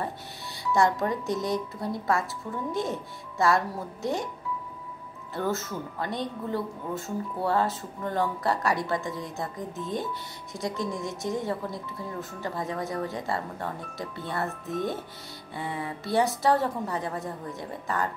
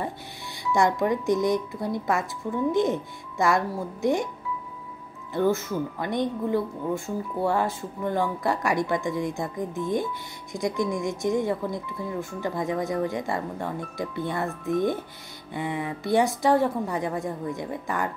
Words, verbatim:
তারপরে তেলে একটুখানি পাঁচ ফোড়ন দিয়ে তার মধ্যে রসুন, অনেকগুলো রসুন কোয়া, শুকনো লঙ্কা, কারি পাতা যদি থাকে দিয়ে সেটাকে নেড়ে চেড়ে যখন একটুখানি রসুনটা ভাজা ভাজা হয়ে যায় তার মধ্যে অনেকটা পেঁয়াজ দিয়ে পেঁয়াজটাও যখন ভাজা ভাজা হয়ে যাবে তার